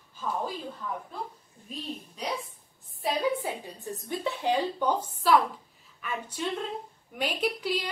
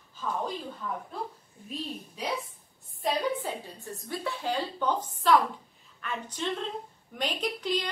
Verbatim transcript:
how you have to read this seven sentences with the help of sound. And children, make it clear.